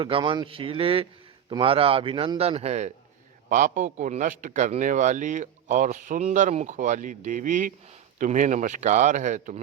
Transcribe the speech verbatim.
गमनशीले तुम्हारा अभिनंदन है। पापों को नष्ट करने वाली और सुंदर मुख वाली देवी तुम्हें नमस्कार है। तुम्हें